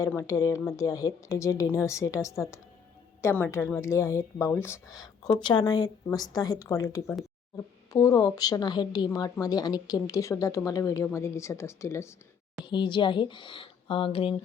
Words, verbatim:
मटेरियलमध्ये आहेत. हे जे डिनर सेट असतात त्या मटेरियलमधले आहेत बाउल्स. खूप छान आहेत, मस्त आहेत, क्वालिटी पण. भरपूर ऑप्शन आहेत डी मार्टमध्ये आणि किमतीसुद्धा तुम्हाला व्हिडिओमध्ये दिसत असतीलच. ही जी आहे ग्रीन